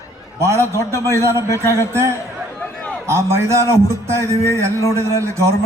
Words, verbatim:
ಬಹಳ ದೊಡ್ಡ ಮೈದಾನ ಬೇಕಾಗತ್ತೆ. ಆ ಮೈದಾನ ಹುಡುಕ್ತಾ ಇದೀವಿ. ಎಲ್ಲಿ ನೋಡಿದ್ರಲ್ಲಿ ಗೌರ್ಮೆಂಟ್